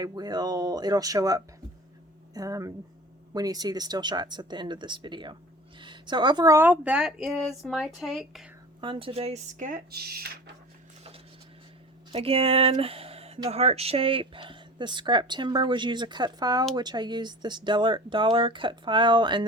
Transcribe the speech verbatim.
I will, it'll show up um, when you see the still shots at the end of this video. So overall, that is my take on today's sketch. Again, the heart shape, the scrap timber was use a cut file, which I used this dollar, dollar cut file, and